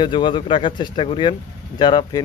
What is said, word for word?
যোগাযোগ রাখার চেষ্টা করিয়েন যারা